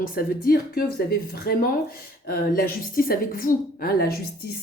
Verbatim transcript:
Donc ça veut dire que vous avez vraiment euh, la justice avec vous, hein, la justice